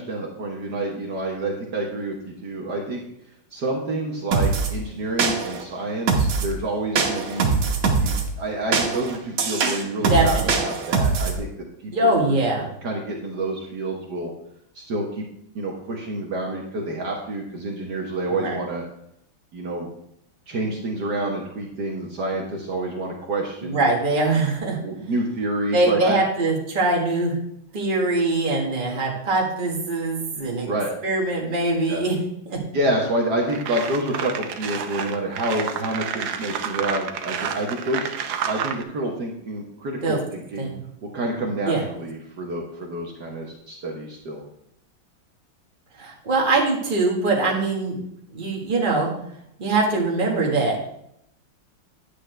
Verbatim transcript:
understand that point of view, and I, you know, I, I think I agree with you too. I think some things like engineering and science, there's always going to be, I, I think those are two fields where you really have to have that. I think that people oh, yeah. kind of get into those fields will still keep, you know, pushing the boundaries because they have to, because engineers, they always right. want to, you know, change things around and tweak things, and scientists always want to question right they are new theories. They, like they have to try new theory and their hypothesis and experiment right. maybe. Yeah. yeah, so I, I think like those are a couple fields where no matter how how much information you have, I think I think those I think the critical thinking critical those thinking thing. will kind of come naturally yeah. for the for those kind of studies still. Well, I do too, but I mean, you you know. You have to remember that